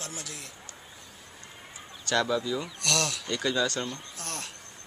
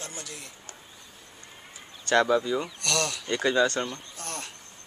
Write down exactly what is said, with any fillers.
ઘરમાં જઈએ. ચા બા પીવો? હા. એક જ વાસણમાં? હા.